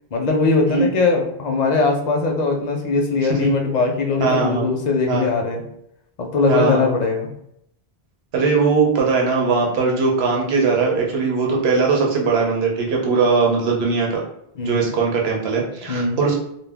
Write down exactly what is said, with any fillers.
मतलब वही होता है ना कि हमारे आसपास है तो इतना सीरियस लिया नहीं, बट बाकी लोग इतना दूर दूर हाँ से देखने आ हाँ रहे हैं। अब तो लग रहा है जाना हाँ। पड़ेगा। अरे वो पता है ना वहां पर जो काम किया जा रहा है एक्चुअली, वो तो पहला तो सबसे बड़ा मंदिर ठीक है पूरा, मतलब दुनिया का, जो हम्म। इस्कॉन का टेम्पल है। हम्म। और